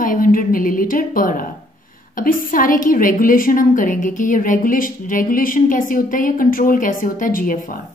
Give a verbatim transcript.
Five hundred millilitre per hour. अब इस सारे की रेगुलेशन हम करेंगे कि ये रेगुलेशन रेगुलेशन कैसे होता है, ये कंट्रोल कैसे होता है जीएफआर।